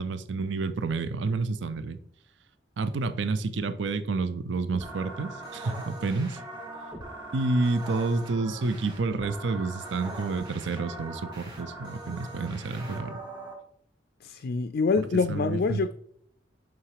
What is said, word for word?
nada más en un nivel promedio, al menos hasta donde leí. Arthur apenas siquiera puede con los, los más fuertes, apenas. Y todo, todo su equipo, el resto, pues están como de terceros o soportes, o apenas pueden hacer algo, la verdad. Sí, igual porque los manguas, yo,